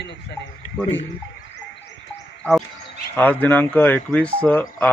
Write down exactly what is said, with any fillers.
आज दिनांक एकवीस